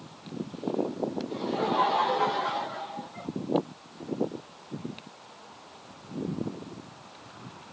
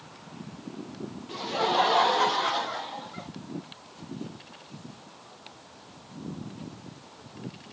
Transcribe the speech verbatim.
(no speech)